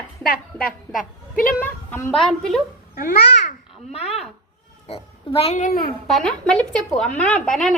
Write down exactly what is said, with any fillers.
దా దా దా పిలమ్మా అమ్మా అని పిలు అమ్మా అమ్మా బనానా బనా మళ్ళీ చెప్పు అమ్మా బనానా